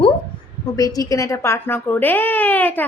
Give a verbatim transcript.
মোৰ বেটিৰ কাৰণে এটা প্ৰাৰ্থনা কৰোঁ দেই।